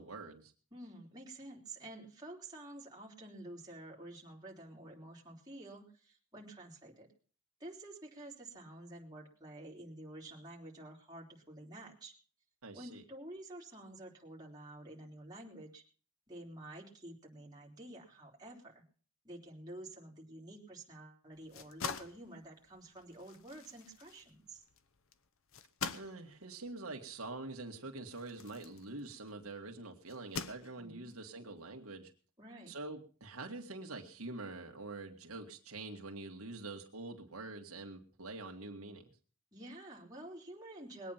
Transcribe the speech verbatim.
words. Hmm, makes sense. And folk songs often lose their original rhythm or emotional feel when translated. This is because the sounds and wordplay in the original language are hard to fully match. I When see. stories or songs are told aloud in a new language, they might keep the main idea. However, they can lose some of the unique personality or local humor that comes from the old words and expressions. Uh, it seems like songs and spoken stories might lose some of their original feeling if everyone used a single language. Right. So, how do things like humor or jokes change when you lose those old words and play on new meanings? Yeah, well, humor and jokes